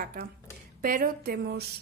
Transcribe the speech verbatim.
Pero temos